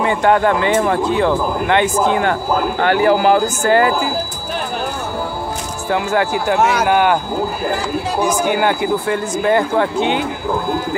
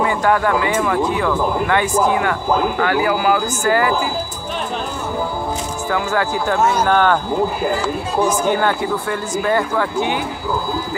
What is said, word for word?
Comentada mesmo aqui, ó, na esquina ali é o Mauro sete. Estamos aqui também na esquina aqui do Felisberto aqui.